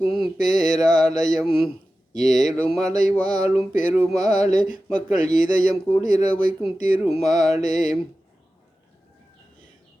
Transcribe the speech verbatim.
காக்கும் பேராலயம். ஏழு மலை வாழும் பெருமாளே, மக்கள் இதயம் குளிர வைக்கும் திருமாளே.